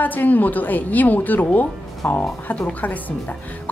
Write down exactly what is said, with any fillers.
사진 모드, 이 모드로 어, 하도록 하겠습니다.